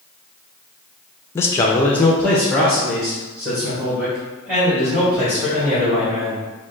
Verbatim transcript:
"This jungle is no place for us, Lise," said Smith Oldwick, "and it is no place for any other white man."